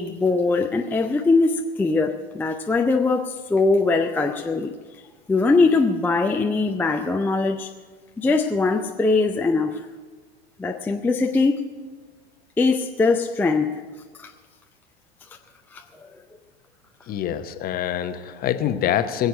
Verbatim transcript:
bold, and everything is clear. That's why they work so well culturally. You don't need to buy any background knowledge, just one spray is enough. That simplicity is the strength. Yes, and I think that